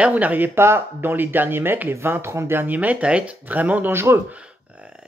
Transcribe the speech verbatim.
Vous n'arrivez pas dans les derniers mètres, les vingt trente derniers mètres, à être vraiment dangereux.